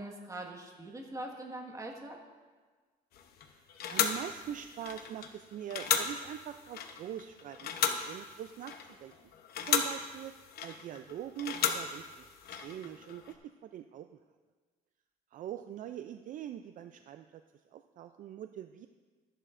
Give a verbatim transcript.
wenn es gerade schwierig läuft in deinem Alltag? Am meisten Spaß macht es mir, wenn ich einfach drauf losschreiben kann, ohne groß nachzudenken. Zum Beispiel bei Dialogen oder wenn ich die Szene schon richtig vor den Augen habe. Auch neue Ideen, die beim Schreiben plötzlich auftauchen, motivieren